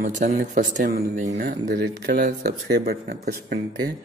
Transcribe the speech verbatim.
நம்ம சேனலுக்கு first time வந்தீங்கன்னா இந்த ரெட் கலர் சப்ஸ்கிரைப் பட்டனை பிரஸ் பண்ணிட்டு